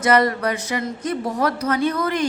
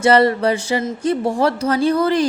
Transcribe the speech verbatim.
जल वर्षण की बहुत ध्वनि हो रही